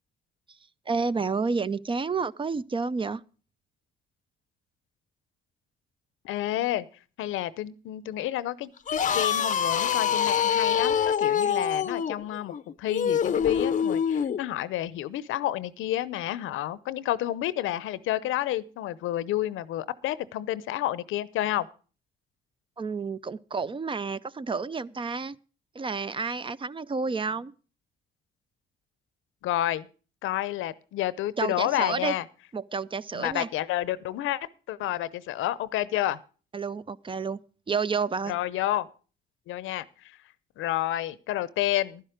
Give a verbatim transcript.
Ê bà ơi, dạo này chán quá, có gì chơi không vậy? Ê, hay là tôi tôi nghĩ ra có cái quiz game hôm bữa mới coi trên mạng hay lắm. Nó kiểu như là nó ở trong ờ, một cuộc thi gì trên tivi á, xong rồi nó hỏi về hiểu biết xã hội này kia á, mà họ có những câu tôi không biết nha bà, hay là chơi cái đó đi, xong rồi vừa vui mà vừa update được thông tin xã hội này kia, chơi không? Ừ, cũng cũng mà có phần thưởng gì không ta? Thế là ai ai thắng ai thua gì không? Rồi, coi là giờ tôi tôi Chầu trà đố bà sữa đi, nha. một chầu trà sữa Mà bà nha. trả lời được đúng hết, tôi mời bà trà sữa, ok chưa? Ok luôn, ok luôn. Vô vô bà ơi. Rồi vô, vô nha. Rồi, câu đầu tiên,